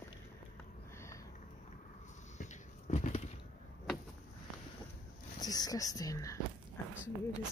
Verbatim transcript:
Disgusting. Absolutely disgusting.